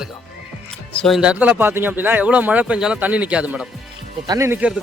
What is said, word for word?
So இந்த இடத்துல பார்த்தீங்க அப்படின்னா எவ்வளோ மழை பெஞ்சாலும் தண்ணி நிற்காது மேடம். தண்ணி நிற்கிறதுக்கு